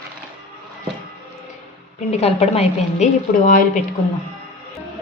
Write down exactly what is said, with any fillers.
పిండి కలపడం అయిపోయింది. ఇప్పుడు ఆయిల్ పెట్టుకుందాం.